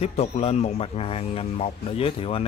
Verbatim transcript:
Tiếp tục lên một mặt hàng ngành một để giới thiệu anh